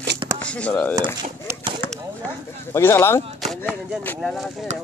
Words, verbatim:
Mag-isa ka lang? Nandiyan, naglalakad sila.